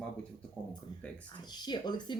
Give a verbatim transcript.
мабуть, в такому контексті. А ще Олексій